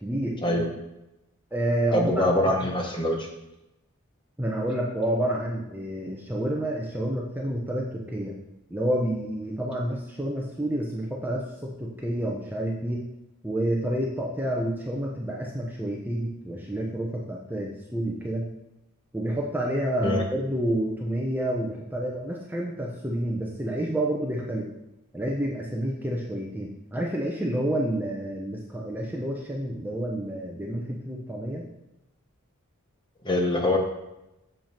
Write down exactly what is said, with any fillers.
كبير. ايوه. آه طب عباره بيبقى عباره عن ايه مع السندوتش؟ ما انا هقول لك هو عباره عن آه، الشاورما الشاورما بتتعمل من طريقه تركيه، اللي هو بي طبعا نفس الشاورما السوري بس بيحط عليها صوصات تركيه ومش عارف ايه. وطريقه تقطيع الشاورما بتبقى اسمك شويتين، مش اللي هي الفروخه بتاعت السوري وكده. وبيحط عليها مم. برضو توميه، وبيحط عليها نفس الحاجات بتاعت السوريين، بس العيش بقى برضو بيختلف. العيش بيبقى سميك كده شويتين، عارف العيش اللي هو ال- الاسك- العيش اللي هو الشامي اللي هو اللي بيعمل فيه الفول والطعميه. اللي هو